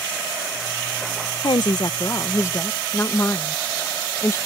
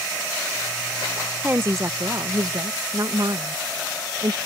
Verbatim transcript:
Pansy's, after all, his bet, not mine. And